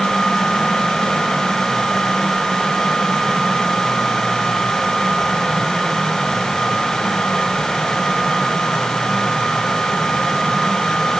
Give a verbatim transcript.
(no speech)